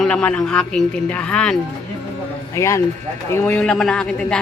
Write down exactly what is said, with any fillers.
Laman ang aking tindahan. Ayan, tingnan mo yung laman ng aking tindahan.